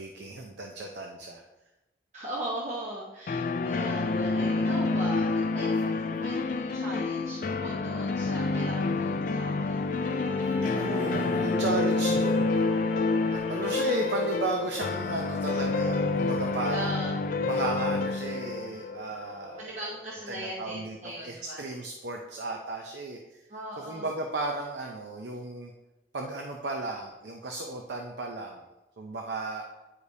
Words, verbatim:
Nagiging yung tansa-tansa. Oo. Ayan, ikaw ba, nag-effort yung challenge mo doon sa ginagawa namin? Yung challenge ko, ano siya eh, panibago siyang ano talaga, kumbaga parang Ah, makakaano siya eh, ah, panibagong kasanayan din tinatawag dito, ngayon, 'di ba? extreme sports ata siya eh. So Oo. kumbaga parang ano, yung pag ano pa lang, yung kasuotan pa lang, so baka